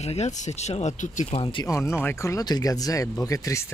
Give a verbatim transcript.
Ragazze, ciao a tutti quanti. Oh no, è crollato il gazebo, che tristezza.